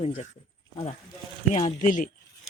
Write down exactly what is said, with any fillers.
തുഞ്ചത്ത് അതാ ഇനി അതിൽ